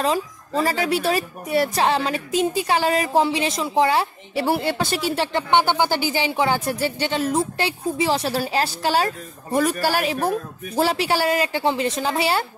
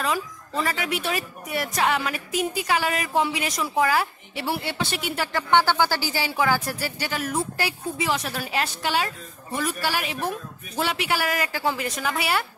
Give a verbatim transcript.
কারণ ওনাটার ভিতরে মানে তিনটি কালারের কম্বিনেশন করা এবং এপাশে কিন্তু একটা পাতা পাতা ডিজাইন করা আছে যেটা লুকটাই খুবই অসাধারণ। অ্যাশ কালার, হলুদ কালার এবং গোলাপি কালারের একটা কম্বিনেশন না ভাইয়া?